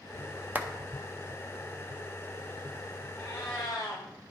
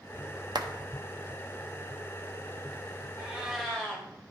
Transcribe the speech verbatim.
(no speech)